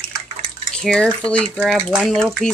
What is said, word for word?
carefully grab one little piece